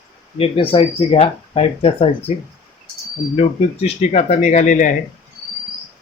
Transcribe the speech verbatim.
योग्य साईजची घ्या, टाईपच्या साईजची. ब्लूटूथची स्टिक आता निघालेली आहे.